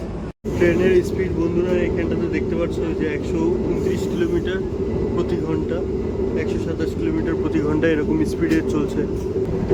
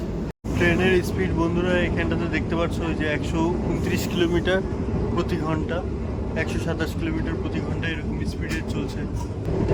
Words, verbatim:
ট্রেনের স্পিড বন্ধুরা এখানটাতে দেখতে পাচ্ছ যে একশো উনত্রিশ কিলোমিটার প্রতি ঘন্টা, একশো সাতাশ কিলোমিটার প্রতি ঘন্টা এরকম স্পিডে চলছে।